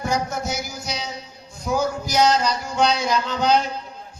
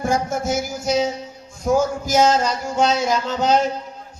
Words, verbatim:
પ્રાપ્ત થઈ રહ્યું છે સો રૂપિયા રાજુભાઈ રામાભાઈ